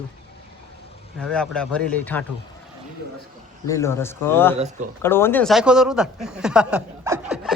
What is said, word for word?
હવે આપણે ભરી લઈ ઠાઠું લીલો રસકો રસકો કડવો ને સાયખો તો રૂતા